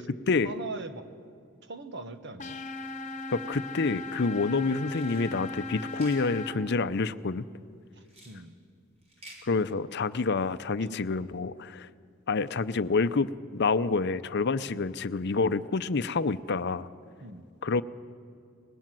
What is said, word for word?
그때 하나에 막 천 원도 안 할 때 아니야? 그러니까 그때 그 원어민 선생님이 나한테 비트코인이라는 존재를 알려줬거든. 음. 그러면서 자기가 자기 지금 뭐 아, 자기 지금 월급 나온 거에 절반씩은 지금 이거를 꾸준히 사고 있다. 음. 그러